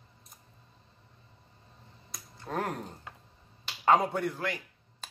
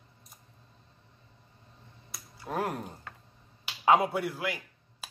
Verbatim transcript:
Mmm. I'm going to put his link